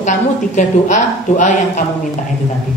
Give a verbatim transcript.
kamu tiga doa, doa yang kamu minta itu tadi.